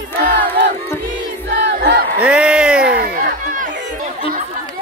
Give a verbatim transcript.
Hey!